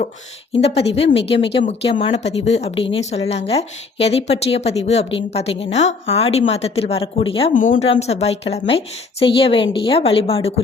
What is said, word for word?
இந்த பதிவு மிக மிக முக்கியமான பதிவு அப்படின்னே சொல்லலாங்க. எதை பற்றிய பதிவு அப்படின்னு பார்த்தீங்கன்னா, ஆடி மாதத்தில் வரக்கூடிய மூன்றாம் செவ்வாய்க்கிழமை செய்ய வேண்டிய வழிபாடு